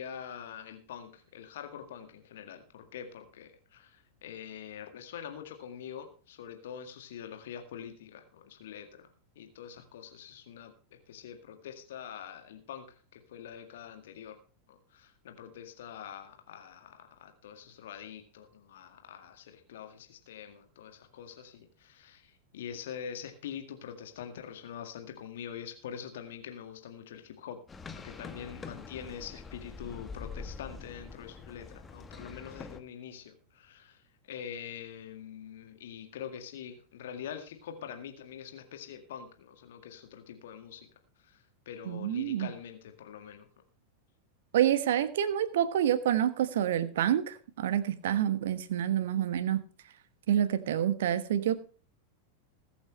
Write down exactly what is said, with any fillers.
el punk, el hardcore punk en general. ¿Por qué? Porque eh, resuena mucho conmigo, sobre todo en sus ideologías políticas, ¿no? En su letra y todas esas cosas. Es una especie de protesta al punk que fue la década anterior, ¿no? Una protesta a, a, a todos esos drogadictos, ¿no? a, a ser esclavos del sistema, todas esas cosas, y, y ese, ese espíritu protestante resuena bastante conmigo, y es por eso también que me gusta mucho el hip hop, que también mantiene ese espíritu protestante dentro de sus letras, ¿no? Por lo menos desde un inicio. Eh, y creo que sí, en realidad el hip hop para mí también es una especie de punk, ¿no? Solo que es otro tipo de música, pero mm. líricamente por lo menos, ¿no? Oye, ¿sabes qué? Muy poco yo conozco sobre el punk, ahora que estás mencionando más o menos qué es lo que te gusta de eso. Yo